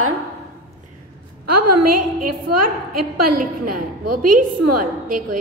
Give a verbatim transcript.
अब हमें F for Apple लिखना है, वो भी स्मॉल। देखो